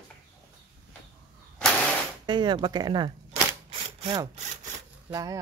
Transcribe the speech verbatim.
Cái bạc kẹn này thấy không, lái